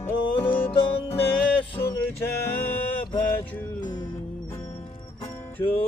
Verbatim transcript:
어느덧 내 손을 잡아준